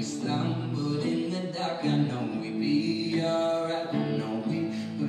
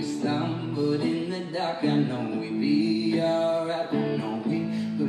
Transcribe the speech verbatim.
Stumbled in the dark, I know we be alright.